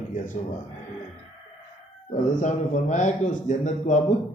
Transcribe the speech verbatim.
किया सुबह। तो हज़रत साहब ने फरमाया कि उस जन्नत को अब